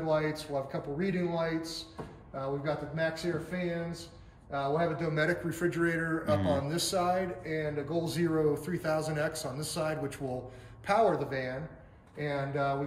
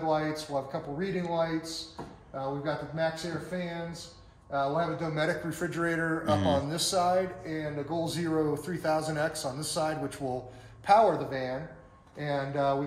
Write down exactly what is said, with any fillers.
lights. We'll have a couple reading lights. Uh, we've got the MaxxAir fans. Uh, we'll have a Dometic refrigerator up mm-hmm. on this side and a Goal Zero three thousand X on this side, which will power the van. And uh, we